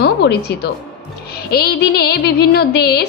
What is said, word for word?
পরিচিত। এই দিনে বিভিন্ন দেশ